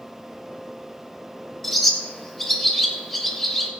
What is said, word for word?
(no speech)